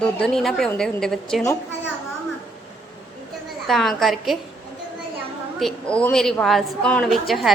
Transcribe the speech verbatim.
ਦੁੱਧ ਨਹੀਂ ਨਾ ਪਿਆਉਂਦੇ ਹੁੰਦੇ ਬੱਚੇ ਨੂੰ, ਤਾਂ ਕਰਕੇ। ਤੇ ਉਹ ਮੇਰੀ ਵਾਲ ਸੁਕਾਉਣ ਵਿੱਚ ਹੈ